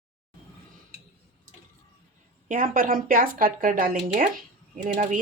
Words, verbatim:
यहाँ पर हम प्याज काट कर डालेंगे. ಇಲ್ಲಿ ನಾವು